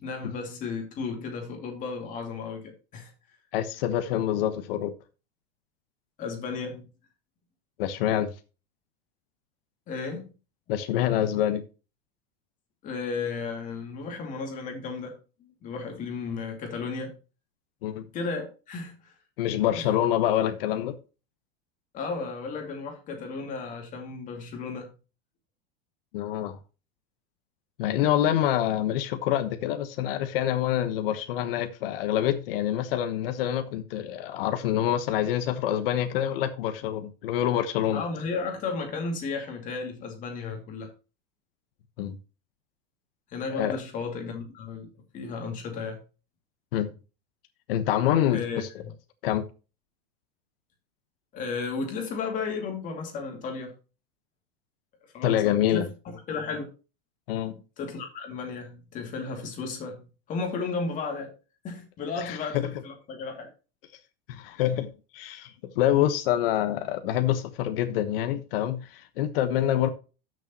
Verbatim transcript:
نعمل بس tour كده في أوروبا عظمة أوي كده. عايز تسافر فين بالظبط في أوروبا؟ أسبانيا. ده اشمعنى؟ إيه؟ ده اشمعنى أسبانيا؟ إيه، نروح المناظر هناك جامدة، نروح إقليم كاتالونيا مم. كده. مش برشلونة بقى ولا الكلام ده؟ اه أقول لك نروح كاتالونا عشان برشلونة. آه. مع إني والله ما ماليش في الكورة قد كده، بس أنا عارف يعني عموما اللي برشلونة هناك، فأغلبية يعني مثلا الناس اللي أنا كنت أعرف إن هم مثلا عايزين يسافروا أسبانيا كده يقول لك برشلونة، اللي يقولوا برشلونة. اه ما هي أكتر مكان سياحي متهيألي في أسبانيا كلها. مم. هناك برضه آه. الشواطئ جامدة فيها أنشطة يعني. مم. أنت عموما بص، إيه. كم إيه، وتلف بقى بقى أوروبا مثلا إيطاليا طلع فرنسا، تلف جميلة. كده حلو. مم. تطلع ألمانيا تقفلها في سويسرا، هما كلهم جنب بعض يعني. بالقطر بقى تلف لفة كده حلو. والله بص، انا بحب السفر جدا يعني، تمام. انت منك برضه